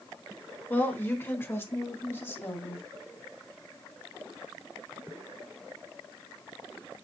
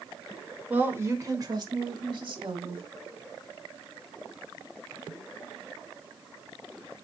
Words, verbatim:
Well, you can trust me with Missus Elliot.